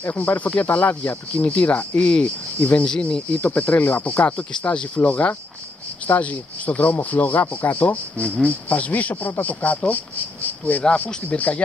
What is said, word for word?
Έχουν πάρει φωτιά τα λάδια του κινητήρα ή η βενζίνη ή το πετρέλαιο από κάτω και στάζει φλόγα. Στάζει στο δρόμο φλόγα από κάτω. Mm-hmm. Θα σβήσω πρώτα το κάτω του εδάφους, στην πυρκαγιά.